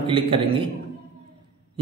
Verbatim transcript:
Click करेंगे।